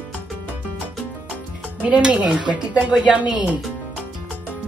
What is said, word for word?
Miren mi gente, aquí tengo ya mi,